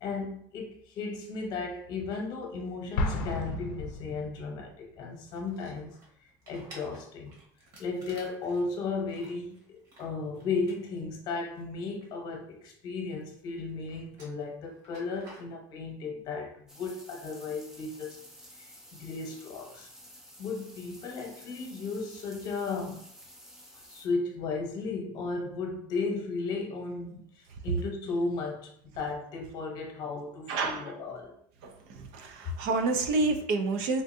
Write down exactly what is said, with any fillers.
And it hits me that even though emotions can be messy and dramatic and sometimes exhausting, like they are also a very uh, very things that make our experience feel meaningful, like the color in a painting that would otherwise be just gray strokes. Would people actually use such a switch wisely, or would they rely on into so much that they forget how to feel at all? Honestly, if emotions